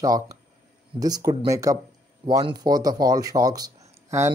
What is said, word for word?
shock. This could make up one fourth of all shocks and